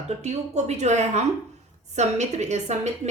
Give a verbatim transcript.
तो ट्यूब को भी जो है हम सममित सममित